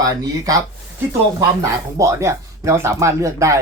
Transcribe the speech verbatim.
ป่านนี้ครับที่ตัวความหนาของเบาะเนี่ยเราสามารถเลือกได้